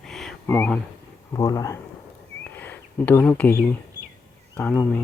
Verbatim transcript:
मोहन भोला दोनों के ही कानों में